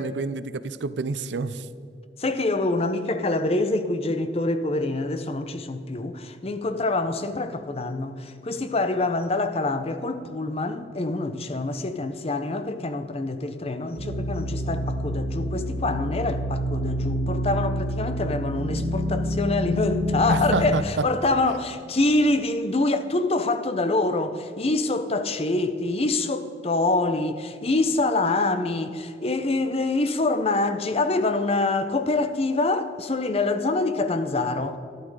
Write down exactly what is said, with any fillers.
quindi ti capisco benissimo. Sai che io avevo un'amica calabrese i cui genitori, poverini, adesso non ci sono più, li incontravamo sempre a Capodanno. Questi qua arrivavano dalla Calabria col pullman e uno diceva: ma siete anziani, ma perché non prendete il treno? Dice: perché non ci sta il pacco da giù. Questi qua non era il pacco da giù, portavano praticamente, avevano un'esportazione alimentare, portavano chili di induia, tutto fatto da loro, i sottaceti, i sottoli, i salami, i, i, i formaggi, avevano una cooperativa sono lì nella zona di Catanzaro.